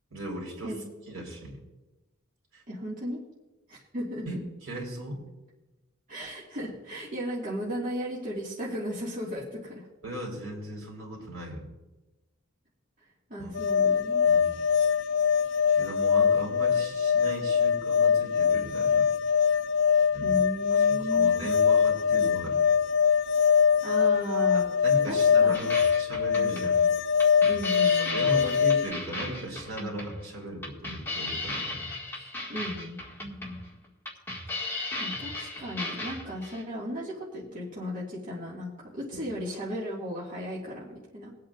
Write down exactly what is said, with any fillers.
で、俺人好え、きだし、え、本当に？え、嫌いそいや、なんか無駄なやりとりしたくなさそうだったから。ういや、全然そんなことないよ。あ、そうなんだ。うん。けどもうなんかあんまりしない習慣がついてるみたいな。ううーん。まあ、そもそも電話派っていうのもある。な、あ何かあ、しながら確か。喋れるじゃん。うんうん電話だけっていうよりか何かしながら喋ること結構多いから。うん。うん。まあ確かになんかそれ同じこと言ってる友達いたな。なんか打つより喋る方が早いからみたいな。